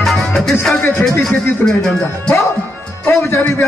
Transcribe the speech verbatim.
इस करके छेती छेती तुरे जांदा। वो बेचारी